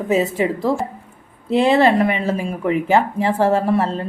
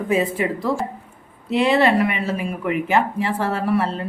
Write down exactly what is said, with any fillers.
Paste എടുത്തു. ഏത് എണ്ണ വേണമെങ്കിലും നിങ്ങൾക്ക് ഒഴിക്കാം. ഞാൻ സാധാരണ നല്ല